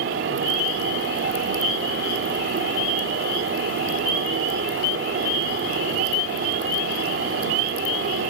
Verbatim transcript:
(no speech)